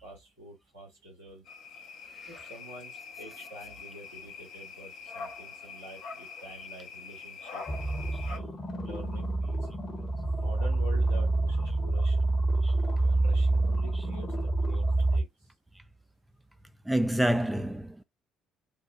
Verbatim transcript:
fast food, fast results. If someone takes time to get irritated, but some things in life take time, like relationship, healing, learning, peace, influence. Modern world that pushes to rush, and rushing only creates the fear mistakes. Exactly.